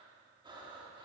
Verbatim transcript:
(no speech)